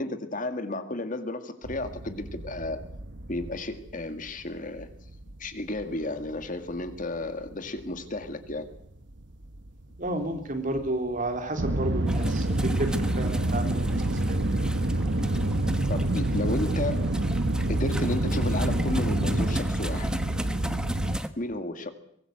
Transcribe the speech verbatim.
انت تتعامل مع كل الناس بنفس الطريقه، اعتقد دي بتبقى بيبقى شيء مش مش ايجابي يعني. انا شايفه ان انت ده شيء مستهلك يعني. اه ممكن برضو على حسب برضو الناس دي كيف بتتعامل. طب لو انت قدرت ان انت تشوف العالم كله من منظور شخص واحد، مين هو الشخص؟